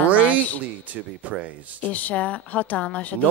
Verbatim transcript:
greatly to be praised. És hatalmas a